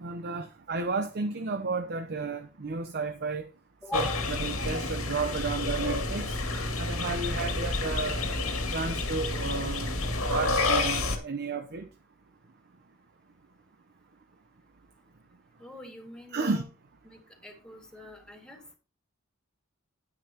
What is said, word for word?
And uh, I was thinking about that uh, new sci-fi series that is just dropped on the Netflix. And have you had that uh, chance to uh, watch uh, any of it? Oh, you mean the make echoes? Uh, I have